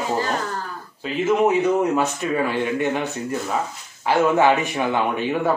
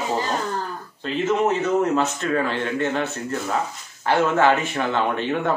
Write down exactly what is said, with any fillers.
போதும். ஸோ இதுவும் இதுவும் மஸ்ட் வேணும், இது ரெண்டு என்ன செஞ்சிடலாம். அது வந்து அடிஷ்னல் தான், அவங்கள்ட்ட இருந்தால்